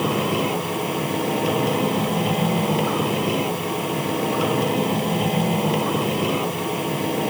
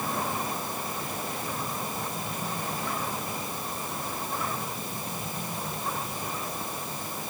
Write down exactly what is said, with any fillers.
(no speech)